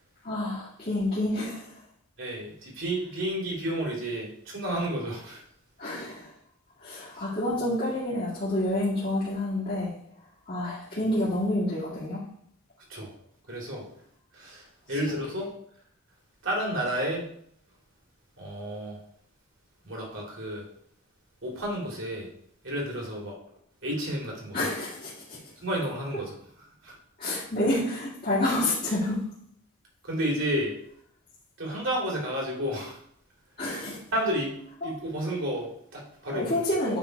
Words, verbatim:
아, 비행기. 네, 비, 비행기 비용으로 이제 충당하는 거죠. 아, 그건 좀 끌리긴 해요. 저도 여행 좋아하긴 하는데, 아, 비행기가 너무 힘들거든요. 그쵸. 그래서 예를 들어서 다른 나라에 어 뭐랄까 그 옷 파는 곳에 예를 들어서 막 에이치 앤 엠 같은 거 순간이동을 하는 거죠. 네, 발가벗처럼. 근데 이제 좀 한가한 곳에 가가지고 사람들이 입고 벗은 거 딱 바로 훔치는 거.